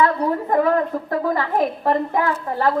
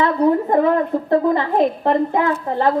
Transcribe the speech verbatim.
गुण सर्व सुप्त गुण आहेत, पण त्या कलागुण